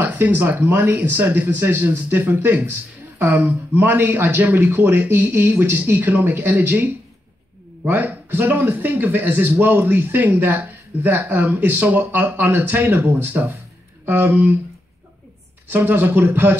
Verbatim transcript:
things like money in certain different senses, different things. Um, money, I generally call it E E, which is economic energy, right? Because I don't want to think of it as this worldly thing that that um, is so uh, unattainable and stuff. Um, sometimes I call it purchase.